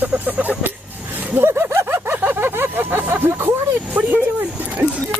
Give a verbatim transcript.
Record it! What are you doing?